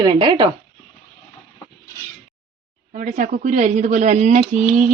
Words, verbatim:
വേണ്ട കേട്ടോ. നമ്മുടെ ചക്കക്കുരു അരിഞ്ഞതുപോലെ തന്നെ ചീകി